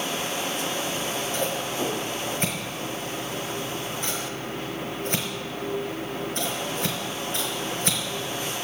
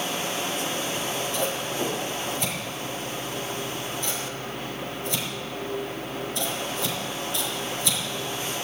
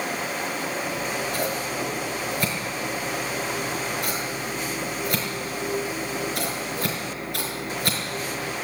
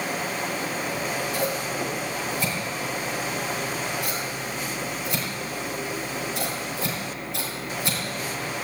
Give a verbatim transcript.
(no speech)